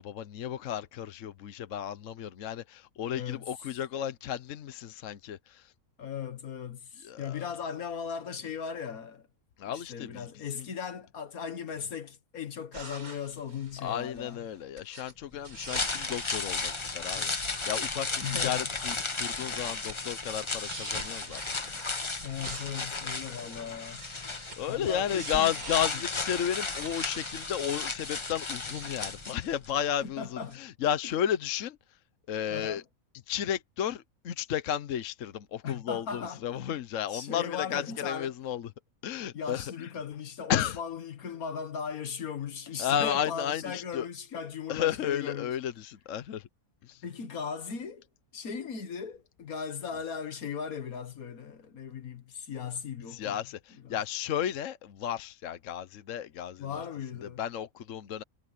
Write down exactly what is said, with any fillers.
Baba niye bu kadar karışıyor bu işe ben anlamıyorum. Yani oraya girip Evet. okuyacak olan kendin misin sanki? Evet, evet. Ya Ya, biraz anne babalarda şey var ya, al işte işte biz biraz bizim eskiden at- hangi meslek en çok kazandırıyorsa onun şeyi aynen hala. öyle. Ya şu an çok önemli. Şu an kim doktor olmak ister abi? Ya ufak bir ticaret kur- kurduğun zaman doktor kadar para kazanıyorsun zaten. Evet, evet, öyle valla. Öyle Valla yani gaz, eşim gazlık serüvenim o, o şekilde o sebepten uzun yani. Baya baya bir uzun. Ya şöyle düşün. eee iki rektör, üç dekan değiştirdim okulda olduğum süre boyunca. Onlar şey bile var ya, kaç bir kere tane mezun oldu. yaşlı bir kadın işte Osmanlı yıkılmadan daha yaşıyormuş. Ha, İşte aynı aynı padişah işte. görmüş, kaç cumhurbaşkanı Öyle görmüş. öyle düşün. Aynen. Peki Gazi şey miydi? Gazi'de hala bir şey var ya, biraz böyle ne bileyim siyasi bir okul Siyasi. Ya biraz. şöyle var ya Gazi'de Gazi Var Üniversitesi'nde mıydı? ben okuduğum dönem